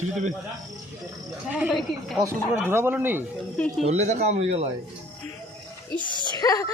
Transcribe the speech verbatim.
কষ্ট করে ধরা বলো নি ধরলে তো কাম হয়ে গেল।